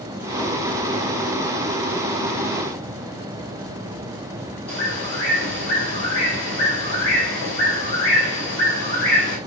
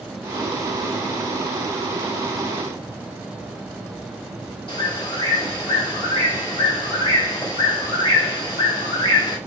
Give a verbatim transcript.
(no speech)